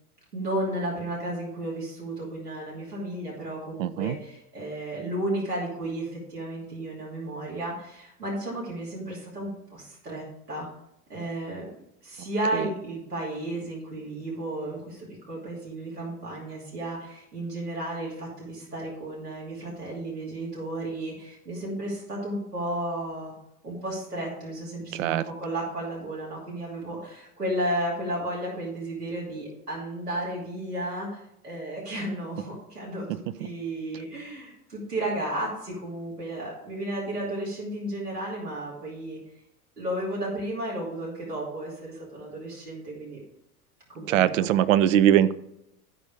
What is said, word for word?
Non la prima casa in cui ho vissuto con la mia famiglia, però comunque, Mh-mh. ehm, l'unica di cui effettivamente io ne ho memoria, ma diciamo che mi è sempre stata un po' stretta, ehm, sia il Okay. il paese in cui vivo, in questo piccolo paesino di campagna, sia in generale il fatto di stare con i miei fratelli, i miei genitori, mi è sempre stato un po' un po' stretto, mi son sempre sentita un po' con Certo. l'acqua alla gola, no, quindi avevo quel quella voglia, quel desiderio di andare via, ehm, che hanno che hanno tutti tutti i ragazzi comunque, ehm, mi viene da dire adolescenti in generale, ma poi lo avevo da prima e l'ho avuto anche dopo essere stata un adolescente, quindi Certo, comunque insomma quando si vive in